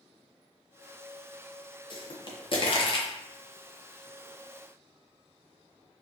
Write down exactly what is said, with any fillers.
(no speech)